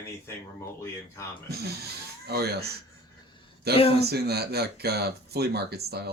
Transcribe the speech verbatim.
anything remotely in common. Oh yes, definitely yeah. seen that, like uh, flea market style.